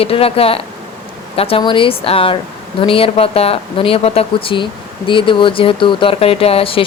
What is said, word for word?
কেটে রাখা কাঁচামরিচ আর ধনিয়ার পাতা ধনিয়া পাতা কুচি দিয়ে দেবো, যেহেতু তরকারিটা শেষ